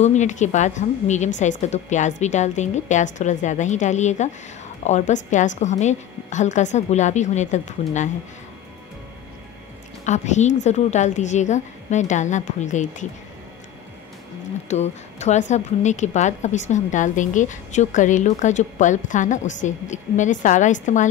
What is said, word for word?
दो मिनट के बाद हम मीडियम साइज़ का दो प्याज भी डाल देंगे। प्याज थोड़ा ज़्यादा ही डालिएगा और बस प्याज को हमें हल्का सा गुलाबी होने तक भूनना है। आप हींग ज़रूर डाल दीजिएगा, मैं डालना भूल गई थी। तो थोड़ा सा भुनने के बाद अब इसमें हम डाल देंगे जो करेलों का जो पल्प था ना, उससे मैंने सारा इस्तेमाल